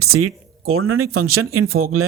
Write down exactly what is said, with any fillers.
seat coordinating function in fog lamp